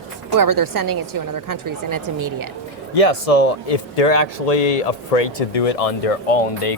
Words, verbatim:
whoever they're sending it to in other countries, and it's immediate. Yeah, so if they're actually afraid to do it on their own, they